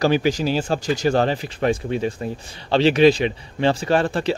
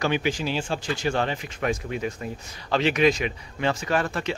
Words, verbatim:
कमी पेशी नहीं है, सब छः छः हज़ार है फिक्स प्राइस के भी देख सकते हैं। अब ये ग्रे शेड मैं आपसे कह रहा था कि